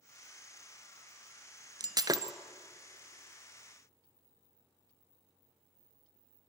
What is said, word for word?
(no speech)